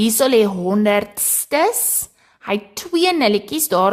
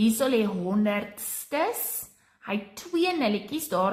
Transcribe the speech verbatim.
Hier sal hy honderdstes, hy het twee nulletjies daar